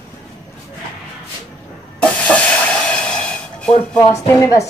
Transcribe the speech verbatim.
और पास्ते में बस